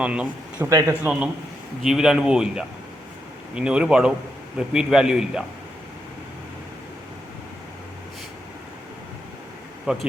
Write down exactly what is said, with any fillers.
ഒന്നും സ്ക്രിപ്റ്റ് റൈറ്റേഴ്സിനൊന്നും ജീവിതാനുഭവം ഇല്ല. ഇനി ഒരു പടവും റിപ്പീറ്റ് വാല്യൂ ഇല്ല.